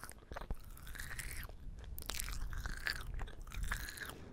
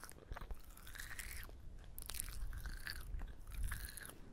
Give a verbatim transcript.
(no speech)